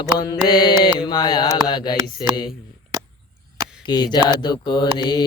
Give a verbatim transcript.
বন্দে মায়া লাগাইছে কি জাদু করে